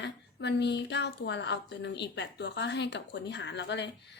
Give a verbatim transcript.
มันมีเก้าตัวเราเอาตัวหนึ่งอีกแปดตัวก็ให้กับคนที่หารเราก็เลย